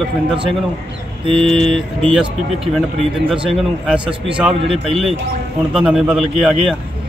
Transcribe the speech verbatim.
लखविंदर सिंह नूं ते D S P भिक्खीविंड Preetinder Singh नूं एस एस पी साहब जिहड़े पहले हुण तां नवें बदल के आ गए आ